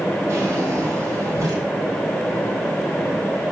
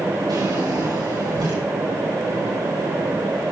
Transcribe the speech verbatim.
(no speech)